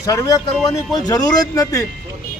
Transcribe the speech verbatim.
સર્વે કરવાની કોઈ જરૂર જ નથી.